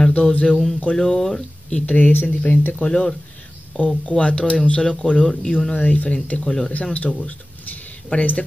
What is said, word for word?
dos de un color y tres en diferente color, o cuatro de un solo color y uno de diferente color. Es a nuestro gusto. Para este